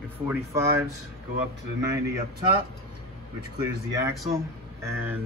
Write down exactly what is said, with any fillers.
Your forty-fives go up to the ninety up top, which clears the axle, and